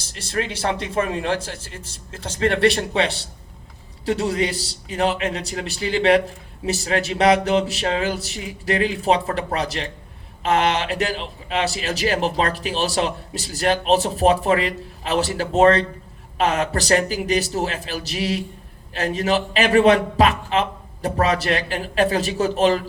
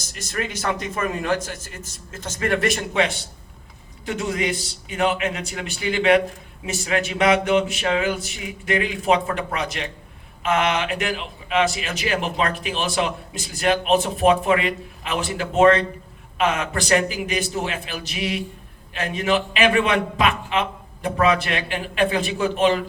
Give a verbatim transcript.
it's really something for me, you know. It's, it's, it's, it has been a vision quest to do this, you know, and then sila Miss Lilibet, Miss Reggie Magdo, Miss Cheryl, she, they really fought for the project. Uh, and then uh, si L G M of Marketing also, Miss Lizette also fought for it. I was in the board uh, presenting this to F L G, and you know, everyone backed up the project, and F L G could all